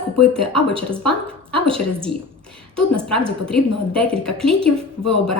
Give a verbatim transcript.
купити або через банк, або через Дію. Тут насправді потрібно декілька кліків, ви обираєте